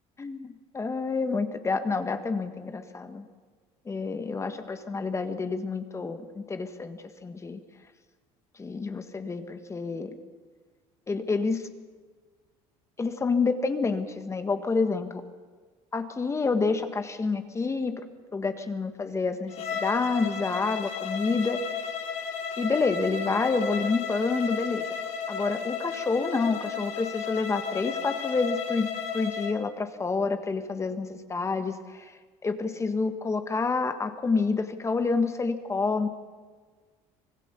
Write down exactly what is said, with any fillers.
Ai, muito gato. Não, gato é muito engraçado. É, eu acho a personalidade deles muito interessante, assim, de, de, de você ver, porque ele- eles, eles são independentes, né? Igual, por exemplo, aqui eu deixo a caixinha aqui pro, pro gatinho fazer as necessidades, a água, a comida, e beleza, ele vai, eu vou limpando, beleza. Agora, o cachorro não, o cachorro eu preciso levar três, quatro vezes por, por dia lá pra fora para ele fazer as necessidades. Eu preciso colocar a comida, ficar olhando se ele come.